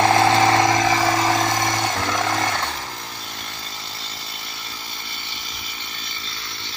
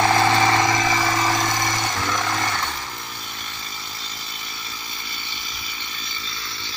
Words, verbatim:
(no speech)